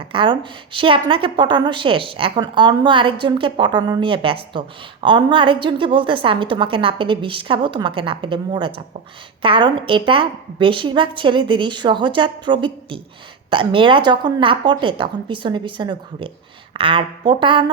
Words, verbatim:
কারণ সে আপনাকে পটানো শেষ, এখন অন্য আরেকজনকে পটানো নিয়ে ব্যস্ত। অন্য আরেকজনকে বলতেছে আমি তোমাকে না পেলে বিষ খাবো, তোমাকে না পেলে মরে যাবো। কারণ এটা বেশিরভাগ ছেলেদেরই সহজাত প্রবৃত্তি। তা মেয়েরা যখন না পটে তখন পিছনে পিছনে ঘুরে। আর পটানো